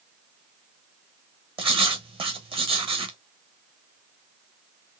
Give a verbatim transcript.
(no speech)